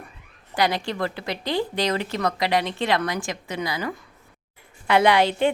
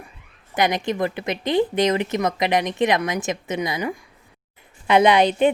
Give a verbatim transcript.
తనకి బొట్టు పెట్టి దేవుడికి మొక్కడానికి రమ్మని చెప్తున్నాను. అలా అయితే